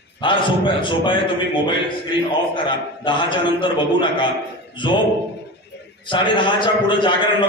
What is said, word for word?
फार सोपं सोपं आहे. तुम्ही मोबाईल स्क्रीन ऑफ करा, दहाच्या नंतर बघू नका. जो साडे दहाच्या पुढे जागरण